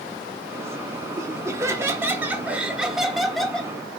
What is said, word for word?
(no speech)